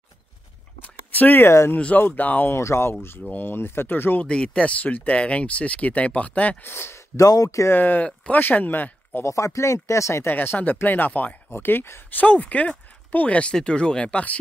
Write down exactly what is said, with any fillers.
Tu sais, euh, nous autres, dans On Jase, là, on fait toujours des tests sur le terrain, puis c'est ce qui est important. Donc, euh, prochainement, on va faire plein de tests intéressants de plein d'affaires, OK? Sauf que, pour rester toujours impartial,